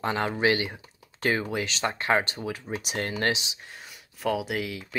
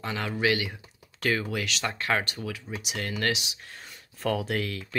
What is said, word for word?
and I really do wish that character would retain this for the